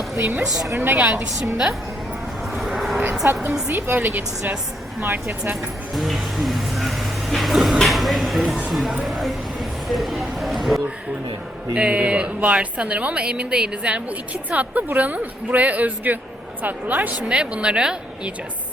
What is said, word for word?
tatlıymış. Önüne geldik şimdi. Tatlımızı yiyip öyle geçeceğiz markete. Ee, var sanırım ama emin değiliz. Yani bu iki tatlı buranın buraya özgü tatlılar. Şimdi bunları yiyeceğiz.